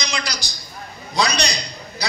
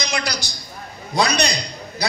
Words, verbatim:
one day